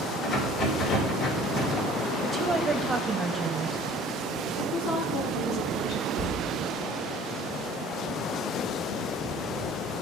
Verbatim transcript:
two I heard talking on June. Who's on hold?